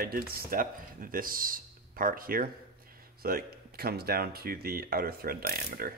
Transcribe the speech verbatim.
I did step this part here so that it comes down to the outer thread diameter.